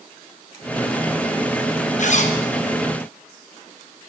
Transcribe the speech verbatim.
(no speech)